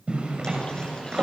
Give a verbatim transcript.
(no speech)